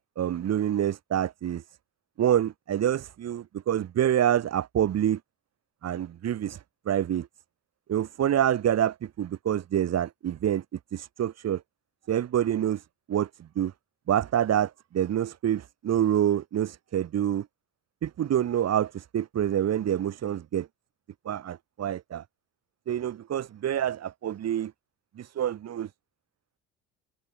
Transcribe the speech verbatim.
um loneliness starts is one, I just feel because burials are public and grief is private. You know, funerals gather people because there's an event, it is structured, so everybody knows what to do. But after that, there's no scripts, no role, no schedule. People don't know how to stay present when the emotions get deeper and quieter. So you know, because burials are public, this one knows